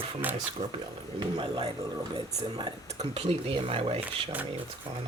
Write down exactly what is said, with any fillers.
for my Scorpio. Let me move my light a little bit. It's in my completely in my way. Show me what's going on.